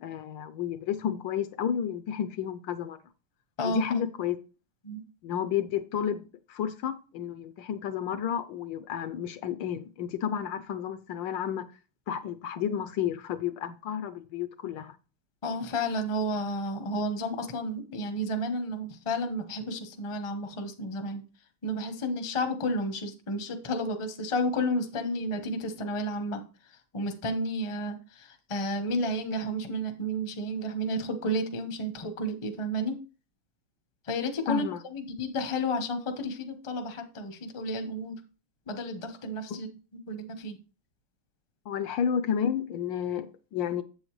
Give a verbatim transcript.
آه ويدرسهم كويس قوي ويمتحن فيهم كذا مرة، ودي اه حاجة كويسة ان هو بيدي الطالب فرصة انه يمتحن كذا مرة ويبقى مش قلقان. انت طبعا عارفة نظام الثانوية العامة تح- تحديد مصير، فبيبقى مكهرب البيوت كلها. اه فعلا. هو هو نظام اصلا يعني زمان، انه فعلا ما بحبش الثانويه العامه خالص من زمان. انه بحس ان الشعب كله، مش مش الطلبه بس، الشعب كله مستني نتيجه الثانويه العامه، ومستني آه، آه، مين اللي هينجح ومش مين مين مش هينجح، مين هيدخل كليه ايه ومش هيدخل كليه ايه، فاهماني؟ فيا ريت يكون فاهمة. النظام الجديد ده حلو عشان خاطر يفيد الطلبه حتى ويفيد اولياء الامور، بدل الضغط النفسي اللي كلنا فيه. هو الحلو كمان ان يعني